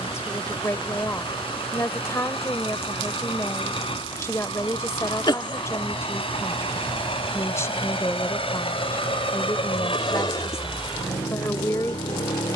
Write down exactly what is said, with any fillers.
She was a great way off, and as the time drew near for her to be married, she got ready to set off on her journey to his country. When she came to a little farm, and Whitney rested herself, for her weary feet